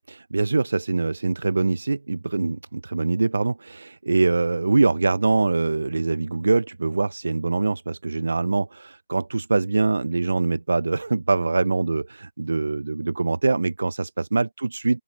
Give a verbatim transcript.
Bien sûr, ça c'est une c'est une très bonne ici une br une très bonne idée, pardon et heu, oui, en regardant, heu, les avis Google, tu peux voir s'il y a une bonne ambiance parce que généralement, quand tout se passe bien, les gens ne mettent pas de pas vraiment de de de de commentaires, mais quand ça se passe mal, tout de suite